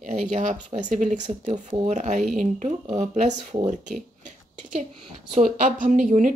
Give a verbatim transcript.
या आप इसको ऐसे भी लिख सकते हो फोर आई इंटू प्लस फोर के, ठीक है। सो अब हमने यूनिट